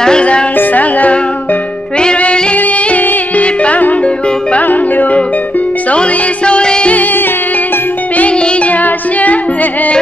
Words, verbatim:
စမ်းစမ်းစမ်းစမ်းတွေတွေလေးလေးပန်းမျိုးပန်းမျိုးစုံစီစုံစီပင်ကြီးညာရှင်း